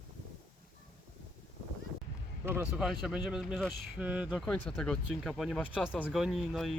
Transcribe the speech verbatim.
Dobra, słuchajcie, będziemy zmierzać do końca tego odcinka, ponieważ czas nas goni, no i